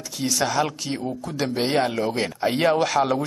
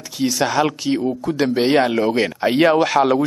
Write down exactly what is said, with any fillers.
kiisa halkii uu ku dambeeyay aan la ogeyn ayaa waxa lagu